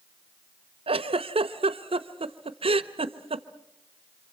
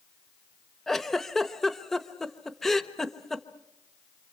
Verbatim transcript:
(no speech)